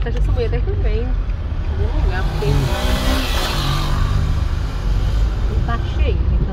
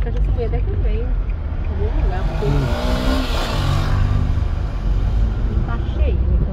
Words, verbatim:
Tá já subindo até que vem. Vou olhar porque tá cheio.